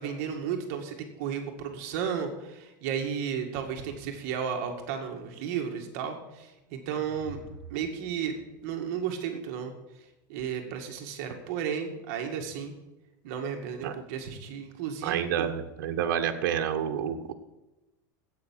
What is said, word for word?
vendendo muito, então você tem que correr com a produção, e aí talvez tem que ser fiel ao que está nos livros e tal. Então, meio que não, não gostei muito não, e, pra ser sincero. Porém, ainda assim, não me arrependo nem um pouco de assistir. Inclusive, Ainda, ainda vale a pena o, o-